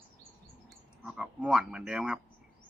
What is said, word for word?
แล้วก็ม้วนเหมือนเดิมครับ